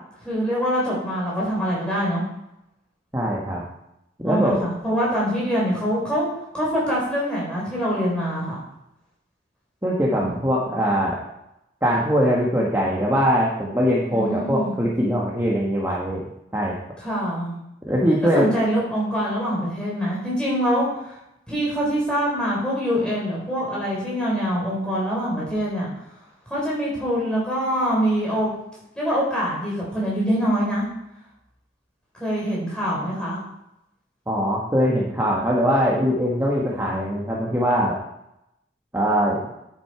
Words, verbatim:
คือเรียกว่าเราจบมาเราก็ทำอะไรก็ได้เนาะใช่ครับแล้วแบบเพราะว่าตอนที่เรียนเนี่ยเขาเขาเขาโฟกัสเรื่องไหนนะที่เราเรียนมาค่ะเรื่องเกี่ยวกับพวกอ่าการพูดและวิเคราะห์ใจแต่ว่าผมก็เรียนโคจากพวกธุรกิจนอกประเทศอะไรอย่างเงี้ยไว้ใช่ค่ะแล้วพี่ก็สนใจเรื่ององค์กรระหว่างประเทศไหมจริงๆแล้วพี่เขาที่ทราบมาพวก ยู เอ็น หรือพวกอะไรที่แนวๆองค์กรระหว่างประเทศเนี่ยเขาจะมีทุนแล้วก็มีโอเรียกว่าโอกาสดีกับคนอายุน้อยๆนะเคยเห็นข่าวไหมคะอ๋อเคยเห็นข่าวครับแต่ว่า ยู เอ็น ก็มีปัญหาอย่างนึงครับที่ว่าอ่า